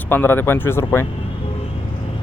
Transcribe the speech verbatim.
पंधरा ते पंचवीस रुपये.